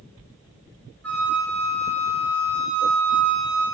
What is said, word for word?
(no speech)